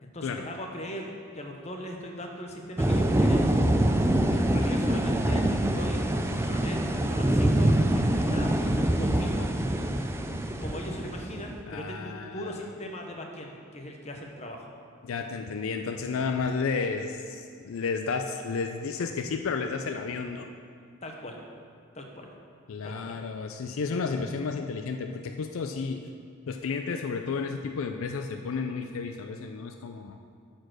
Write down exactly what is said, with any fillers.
Entonces claro. le hago a creer que a los dos les estoy dando el sistema que yo quiero. Como ellos se lo imaginan, pero tengo un puro sistema de backend, que es el que hace el trabajo. Ya te entendí, entonces nada más les, les das, les dices que sí, pero les das el avión, ¿no? Tal cual, tal cual. Claro, sí, sí es una situación más inteligente, porque justo sí, los clientes, sobre todo en ese tipo de empresas, se ponen muy heavy a veces, ¿no? Es como